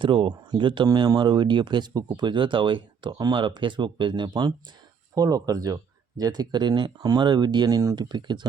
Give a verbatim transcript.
મિત્રો જો તમે અમારો વિડીયો ફેસબુક ઉપર જોતા હોય તો અમારા ફેસબુક પેજને પણ ફોલો કરજો, જેથી કરીને અમારા વિડીયોની નોટિફિકેશન